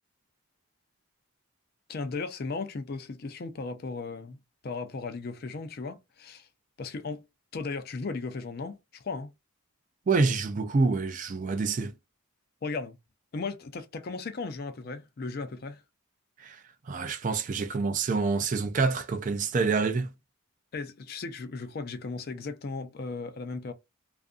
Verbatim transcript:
Tiens, d'ailleurs, c'est marrant que tu me poses cette question par rapport, euh, par rapport à League of Legends, tu vois. Parce que en- toi, d'ailleurs, tu joues à League of Legends, non? Je crois, hein. Ouais, j'y joue beaucoup, ouais, je joue A D C. Regarde. Moi, t'as t'as commencé quand le jeu à peu près? Le jeu à peu près? Ah, je pense que j'ai commencé en saison quatre quand Kalista elle est arrivée. Eh, tu sais que je, je crois que j'ai commencé exactement euh, à la même période.